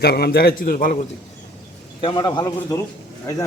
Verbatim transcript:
যারা নাম দেখাচ্ছি তো ভালো করতে ক্যামেরাটা ভালো করে ধরুক।